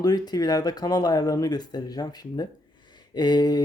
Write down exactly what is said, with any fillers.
Android T V'lerde kanal ayarlarını göstereceğim şimdi. Ee,